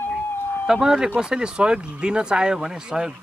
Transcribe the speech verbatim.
तपाईहरुले कसैले सहयोग दिन चाह्यो भने सहयोग